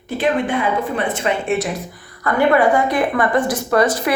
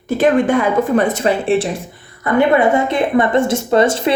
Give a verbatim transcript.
ठीक है, with the help of emulsifying agents. हमने पढ़ा था कि हमारे पास डिस्पर्स्ड फेज